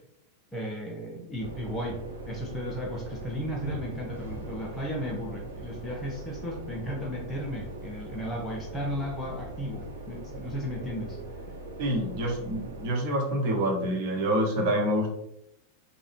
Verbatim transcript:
Eh, y, y guay. Eso estoy de aguas cristalinas y tal, me encanta, pero, pero la playa me aburre. Y los viajes estos, me encanta meterme en el, en el agua, estar en el agua activo. No sé si me entiendes. Sí, yo, s- yo soy bastante igual, te diría. Yo, o sea, también me gusta